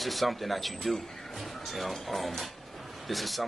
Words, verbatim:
This is something that you do, you know. Um, this is something.